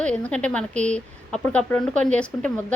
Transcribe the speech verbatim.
ఎందుకంటే మనకి అప్పటికప్పుడు వండుకొని చేసుకుంటే ముద్ద